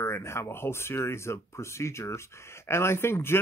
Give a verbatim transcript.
and have a whole series of procedures. And I think